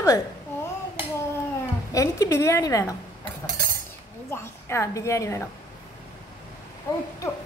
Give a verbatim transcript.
എനിക്ക് ബിരിയാണി വേണം. ആ ബിരിയാണി വേണം.